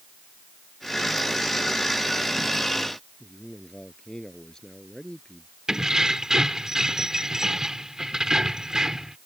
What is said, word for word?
The human volcano is now ready to